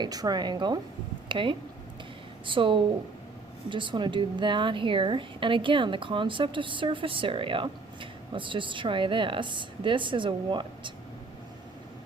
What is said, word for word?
triangle. Okay, so just want to do that here. And again, the concept of surface area, let's just try this. This is a what?